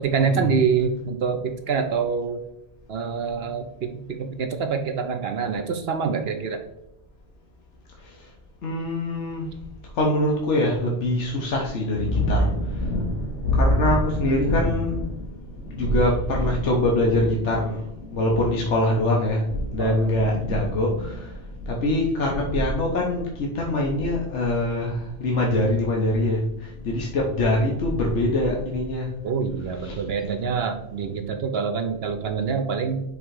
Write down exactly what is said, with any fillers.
ketikanya kan di untuk pitikan atau uh, pikir itu kan pakai kita tangan kanan. Nah itu sama nggak kira-kira? Hmm, kalau menurutku ya lebih susah sih dari gitar. Karena aku sendiri kan juga pernah coba belajar gitar walaupun di sekolah doang ya dan gak jago. Tapi karena piano kan kita mainnya eh, lima jari lima jari ya. Jadi setiap jari itu berbeda ininya. Oh iya betul bedanya di gitar tuh kalau kan kalau kanannya paling